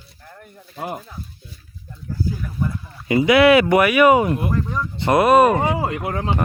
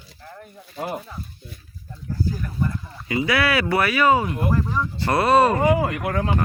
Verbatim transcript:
Oh. Hindi, buhay yun. Buhay ba yun? Oo. Oh.